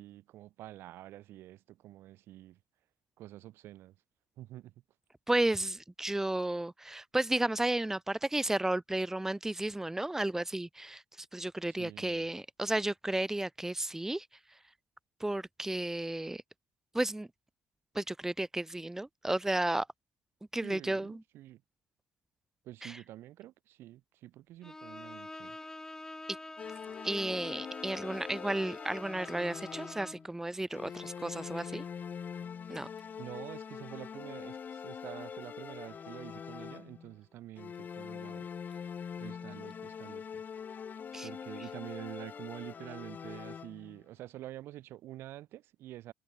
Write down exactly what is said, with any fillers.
y como palabras y esto, como decir cosas obscenas. Pues yo, pues digamos, ahí hay una parte que dice roleplay romanticismo, ¿no? Algo así. Entonces, pues yo creería Sí, que, o sea, yo creería que sí, porque, pues, n- pues yo creería que sí, ¿no? O sea, qué sé yo. sí, sí. Pues sí, yo también creo que sí, sí, porque si lo ponen ahí, que Y, y, y alguna, igual alguna vez lo habías hecho, o sea, así como decir otras cosas o así. No. no, es que esa fue la primera, es que esta fue la primera vez que lo hice con ella, entonces también fue como, wow, está loco, está loco. Porque, y también era como literalmente así, o sea, solo habíamos hecho una antes y esa